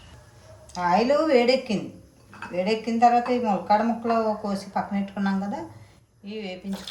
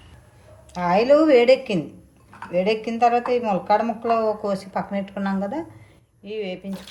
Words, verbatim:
Oil వేడెక్కింది. వేడెక్కిన తర్వాత ఈ ములక్కాడ ముక్కలు కోసి పక్కన పెట్టుకున్నాం కదా, ఇవి వేపించుకుంటాం.